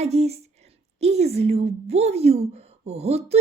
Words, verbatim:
радість і з любов'ю готує